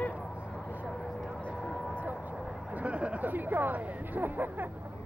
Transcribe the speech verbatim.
Keep going.